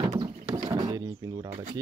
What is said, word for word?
Cadeirinha pendurada aqui.